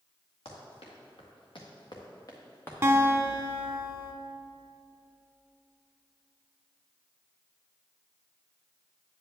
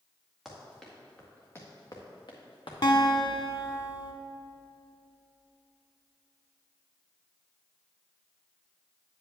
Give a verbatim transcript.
(no speech)